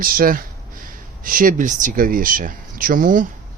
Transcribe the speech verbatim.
Ще, ще більш цікавіше. Чому